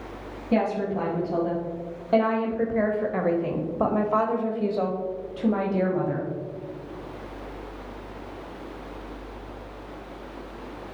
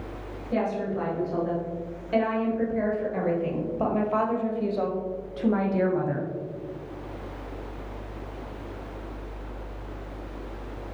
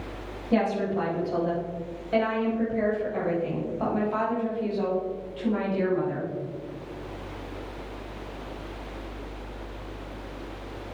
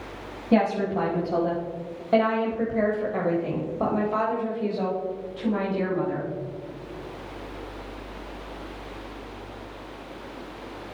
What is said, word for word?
Yes, replied Matilda, and I am prepared for everything, but my father's refusal to my dear mother.